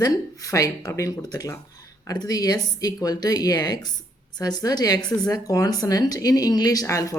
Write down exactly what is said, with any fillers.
தென் five அப்படின்னு கொடுத்துக்கலாம். அடுத்தது S equal to X such that x is a consonant in English alphabet.